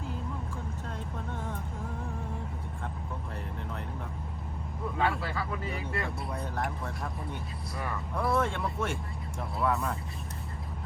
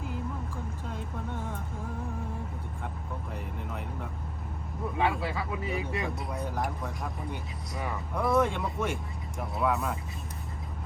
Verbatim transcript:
มองคนใจกว่าหน้าเธอก็จะขับของไข่หน่อยๆนึงเนาะร้านไข่ครับวันนี้เองเด้อร้านไข่ครับวันนี้เอออย่ามาคุยเจ้าก็ว่ามา